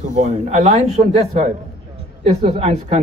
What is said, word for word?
zu wollen. Allein schon deshalb ist es ein Skandal.